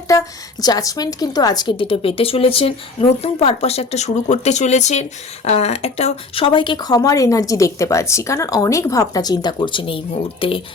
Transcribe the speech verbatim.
একটা জাজমেন্ট কিন্তু আজকের ডেটে পেতে চলেছেন, নতুন পারপাস একটা শুরু করতে চলেছেন, একটা সবাইকে ক্ষমার এনার্জি দেখতে পাচ্ছি, কারণ অনেক ভাবনা চিন্তা করছেন এই মুহূর্তে।